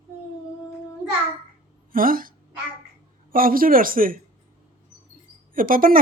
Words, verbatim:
হ্যাঁ ও আপু চলে আসছে এ পাপার না